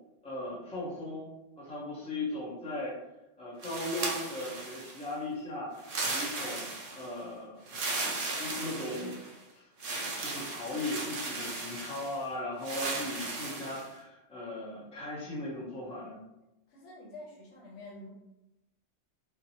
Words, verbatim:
呃放松，和它不是一种在呃高压的学习压力下的一种呃那种就是陶冶自己的情操啊，然后让自己更加呃开心的一种做法呢？可是你在学校里面，如